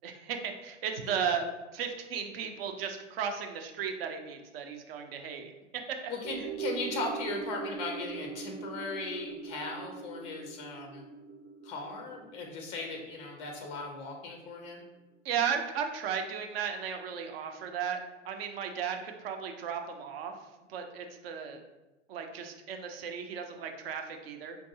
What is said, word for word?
It's the fifteen people just crossing the street that he meets that he's going to hate. Well, can can you talk to your apartment about getting a temporary cow for his, um, car, and just say that, you know, that's a lot of walking for him? Yeah, I've I've tried doing that, and they don't really offer that. I mean, my dad could probably drop him off, but it's the like, just in the city, he doesn't like traffic either.